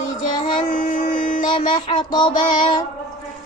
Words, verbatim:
جهنم حطبا